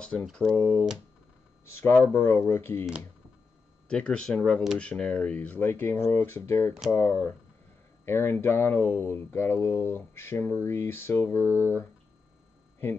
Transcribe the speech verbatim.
Boston Pro, Scarborough rookie, Dickerson Revolutionaries, late game heroics of Derek Carr, Aaron Donald, got a little shimmery silver hint